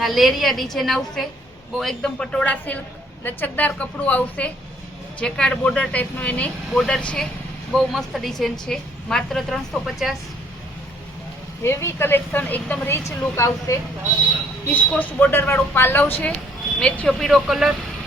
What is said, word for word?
લેરિયા design આવશે, બહુ એકદમ પટોળા સિલ્ક લચકદાર કપડું આવશે, જેકાર્ડ બોર્ડર ટાઈપનું એની બોર્ડર છે, બહુ મસ્ત ડિઝાઇન છે, માત્ર ત્રણસો પચાસ. હેવી કલેક્શન, એકદમ રીચ લુક આવશે. વિસ્કોસ બોર્ડર વાળું પાલવ છે, મેથીયો પીળો કલર,